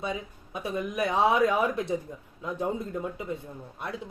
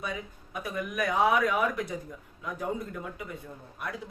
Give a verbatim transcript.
பாரு மற்றவங்க எல்லாம் யாரும் யாரும் பேச்சு வச்சுங்க நான் ஜவுண்டு கிட்ட மட்டும் பேசுவேன் அடுத்து